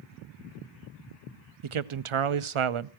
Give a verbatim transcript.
He kept entirely silent